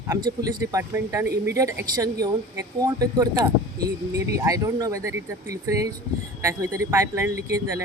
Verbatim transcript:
आमचे police डिपार्टमेंटान immediate action घेवन हे कोण पे करता ही may B I don't know whether it's a pilferage काय खंय तरी पायपलायन लिकेज जाल्या